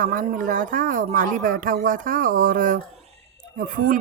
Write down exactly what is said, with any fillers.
सामान मिल रहा था, माली बैठा हुआ था और फूल